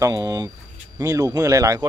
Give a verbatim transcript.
ต้องมีลูกมือหลายๆคน